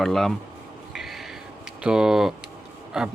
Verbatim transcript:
পারলাম। তো